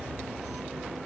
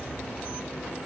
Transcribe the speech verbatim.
(no speech)